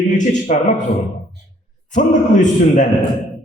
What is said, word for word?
üçe çıkarmak zorunda. Fındıklı üstünden